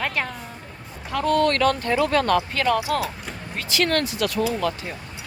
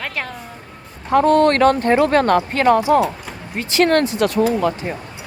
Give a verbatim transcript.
맞아. 바로 이런 대로변 앞이라서 위치는 진짜 좋은 것 같아요.